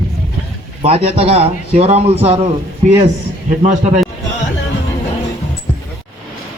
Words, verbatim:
బాధ్యతగా Sivaramulu sir PS head master